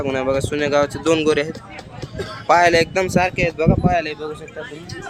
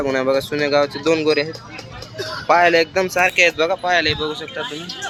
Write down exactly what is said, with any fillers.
बघा सोनेगावचे दोन गोरे आहेत, पायाला एकदम सारखे आहेत बघा, पायाला बघू शकता तुम्ही.